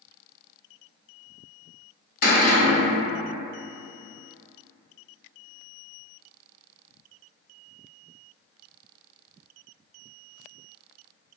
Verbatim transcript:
(no speech)